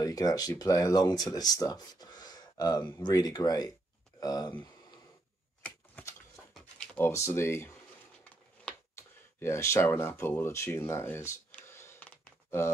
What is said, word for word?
You can actually play along to this stuff. Um, really great. Um, obviously, yeah, Sharon Apple, what a tune that is.